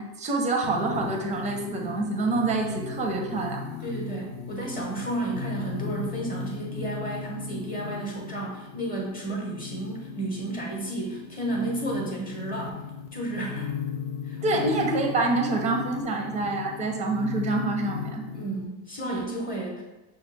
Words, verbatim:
收集了好多好多这种类似的东西，都弄在一起特别漂亮。对对对，我在小红书上也看见很多人分享这些 D I Y， 他们自己 D I Y 的手账，那个什么旅行旅行宅记，天哪，那做的简直了，就是。对，你也可以把你的手账分享一下呀，在小红书账号上面。嗯，希望有机会